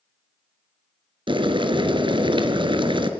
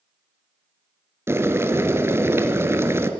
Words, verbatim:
(no speech)